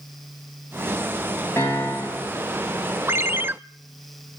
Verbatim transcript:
(no speech)